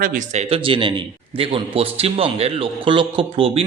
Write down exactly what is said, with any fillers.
বিস্তারিত জেনে নিই। দেখুন, পশ্চিমবঙ্গের লক্ষ লক্ষ প্রবীণ